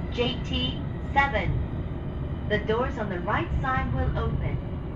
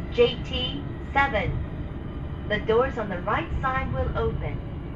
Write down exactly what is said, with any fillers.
J T seven. The doors on the right side will open.